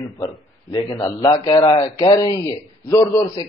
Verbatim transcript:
पर, लेकिन अल्लाह कह रहा है, कह रहे हैं ये जोर जोर से